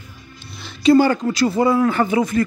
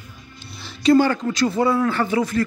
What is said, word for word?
كما راكم تشوفوا رانا نحضروا في